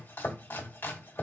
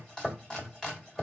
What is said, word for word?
(no speech)